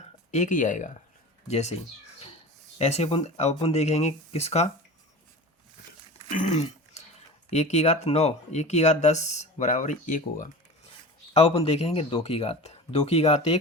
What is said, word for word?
एक ही आएगा जैसे ही। ऐसे अपन अपन देखेंगे किसका, एक की घात नौ, एक की घात दस बराबर एक होगा। अब अपन देखेंगे दो की घात, दो की घात एक